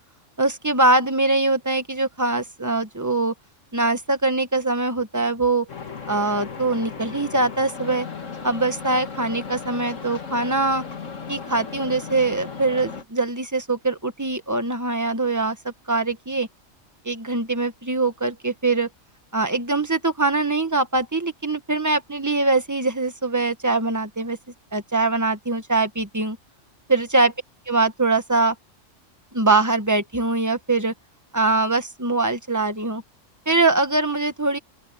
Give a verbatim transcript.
उसके बाद मेरा ये होता है कि जो ख़ास अ, जो नाश्ता करने का समय होता है वो अ, तो निकल ही जाता है सुबह। अब बचता है खाने का समय, तो खाना ही खाती हूँ। जैसे फिर जल्दी से सोकर उठी और नहाया-धोया, सब कार्य किए, एक घंटे में फ्री होकर के फिर अ, एकदम से तो खाना नहीं खा पाती, लेकिन फिर मैं अपने लिए वैसे ही जैसे सुबह चाय बनाते हैं वैसे अ, चाय बनाती हूँ, चाय पीती हूँ। फिर चाय पीने के बाद थोड़ा-सा बाहर बैठी हूँ या फिर अ, बस मोबाइल चला रही हूँ। फिर अगर मुझे थोड़ी